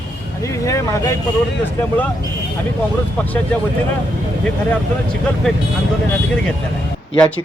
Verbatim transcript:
आणि हे महागाई परवडत नसल्यामुळं आम्ही काँग्रेस पक्षाच्या वतीनं हे खऱ्या अर्थानं चिखलफेक आंदोलन या ठिकाणी घेतलेलं आहे. याची